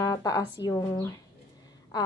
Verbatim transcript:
taas yung